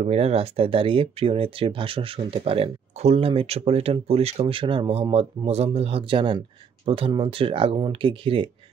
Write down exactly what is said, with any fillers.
কর্মীরা রাস্তায় দাঁড়িয়ে প্রিয় নেত্রীর ভাষণ শুনতে পারেন। Khulna metropolitan police commissioner Mohammad Mozammel Haque জানান, প্রধানমন্ত্রীর আগমনকে ঘিরে